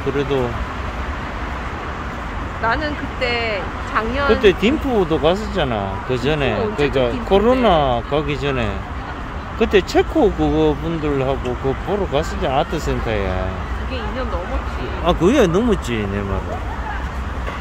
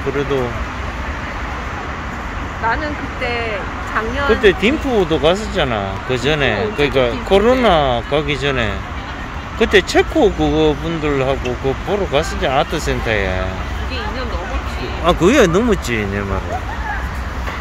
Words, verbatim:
그래도 나는 그때 작년 그때 딤프도 갔었잖아. 그 전에 그러니까 딤프 코로나 가기 전에 그때 체코 그거 분들하고 그거 보러 갔었잖아. 아트센터에. 그게 이 년 넘었지. 아 그게 넘었지 내 말은.